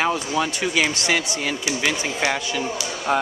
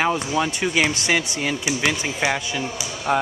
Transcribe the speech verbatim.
Now has won two games since in convincing fashion. Uh,